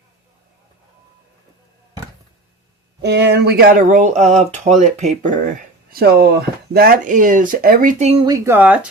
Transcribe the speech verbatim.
And we got a roll of toilet paper. So that is everything we got